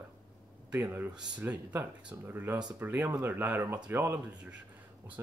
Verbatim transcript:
det är när du slöjdar liksom, när du löser problemen, när du lär dig materialen och sen